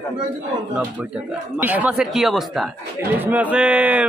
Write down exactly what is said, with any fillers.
নব্বই টাকা। ইলিশ মাছের কি অবস্থা? ইলিশ মাছের